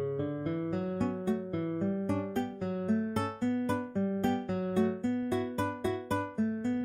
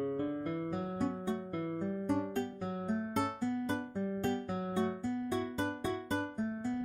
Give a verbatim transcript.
(no speech)